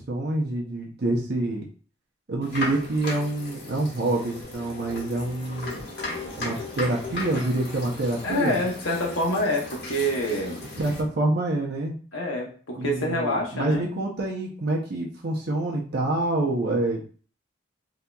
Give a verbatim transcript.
de, de desse... Eu não diria que é um, é um hobby, não, mas é um, uma terapia, eu diria que é uma terapia. É, de certa forma é, porque... De certa forma é, né? É, porque e, você relaxa, mas né? Me conta aí como é que funciona e tal, é,